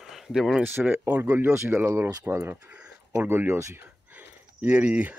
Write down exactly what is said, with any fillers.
devono essere orgogliosi della loro squadra, orgogliosi. Ieri